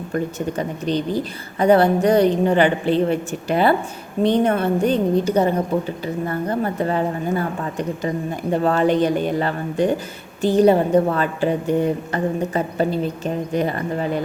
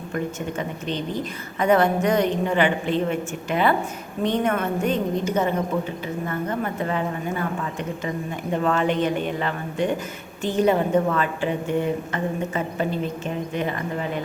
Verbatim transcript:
பிடிச்சதுக்கான gravy. அதை வந்து இன்னொரு அடுப்புலையும் வச்சுட்டேன். மீனை வந்து எங்கள் வீட்டுக்காரங்க போட்டுட்டு இருந்தாங்க, மற்ற வேலை வந்து நான் பார்த்துக்கிட்டு இருந்தேன். இந்த வாழை இலையெல்லாம் வந்து தீயில வந்து வாட்டுறது, அது வந்து கட் பண்ணி வைக்கிறது, அந்த வேலையெல்லாம்